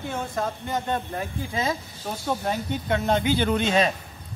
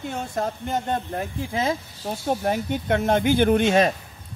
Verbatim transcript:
और साथ में अगर ब्लैंकेट है तो उसको ब्लैंकेट करना भी जरूरी है।